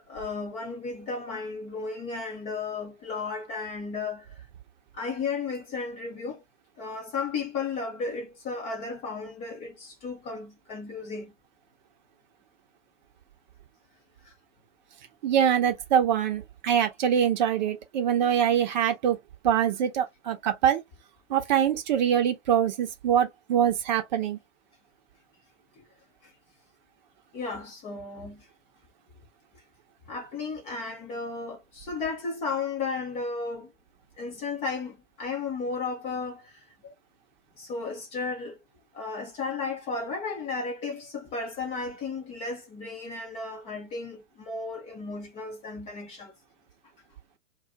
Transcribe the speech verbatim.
uh, one with the mind blowing and uh, plot and uh, I heard mix and review. Uh, some people loved it, so other found it's too com- confusing. Yeah, that's the one. I actually enjoyed it, even though I had to pause it a, a couple of times to really process what was happening. Yeah, so happening and uh, so that's a sound and uh, instance. I'm I am a more of a so star uh, starlight forward and narratives person. I think less brain and uh, hunting, more emotionals than connections.